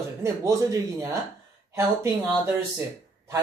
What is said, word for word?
근데 무엇을 즐기냐? helping others.